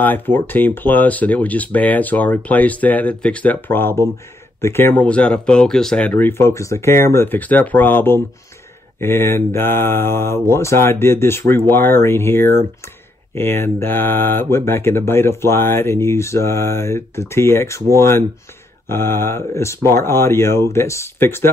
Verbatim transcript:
i fourteen plus, and it was just bad, so I replaced that. It fixed that problem. The camera was out of focus. I had to refocus the camera. That fixed that problem. And uh, once I did this rewiring here and uh, went back into Betaflight and used uh, the T X one uh, smart audio, that's fixed up.